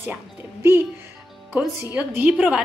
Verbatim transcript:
Vi consiglio di provare